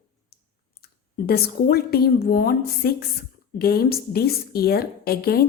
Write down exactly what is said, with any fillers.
The school team won six games this year against